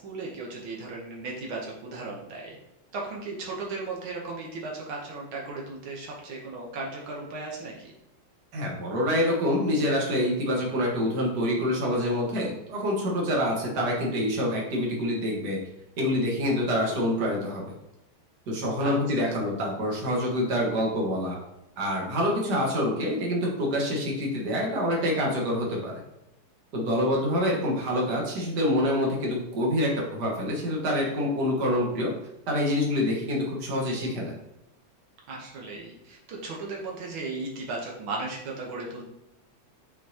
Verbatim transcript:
স্কুলে কেউ যদি এই ধরনের নেতিবাচক উদাহরণ দেয়, তখন কি ছোটদের মধ্যে এরকম ইতিবাচক আচরণটা গড়ে তুলতে সবচেয়ে কোনো কার্যকর উপায় আছে নাকি? হ্যাঁ, বড়রা এরকম নিজের আসলে ইতিবাচক কোনো একটা উদাহরণ তৈরি করে সমাজের মধ্যে, তখন ছোট যারা আছে তারা কিন্তু এইসব অ্যাক্টিভিটি গুলি দেখবে। এগুলি দেখে কিন্তু তারা আসলে অনুপ্রাণিত হবে। তো সহানুভূতি আচ্ছা। দেখানো, তারপর সহযোগিতার গল্প বলা আর ভালো কিছু আচরণকে এটা কিন্তু প্রকাশ্যে স্বীকৃতি দেয়া, এটা অনেকটাই কার্যকর হতে পারে। তো দলবদ্ধভাবে এরকম ভালো কাজ শিশুদের মনের মধ্যে কিন্তু গভীর একটা প্রভাব ফেলে। সেহেতু তারা এরকম অনুকরণ প্রিয়। তারা এই জিনিসগুলো দেখে কিন্তু খুব সহজেই শিখে নেয়। আসলেই। তো ছোটদের মধ্যে যে এই ইতিবাচক মানসিকতা গড়ে তুলতে